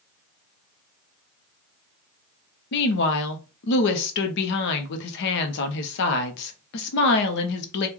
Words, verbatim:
Meanwhile Louis stood behind with his hands on his sides, a smile in his blinking eyes.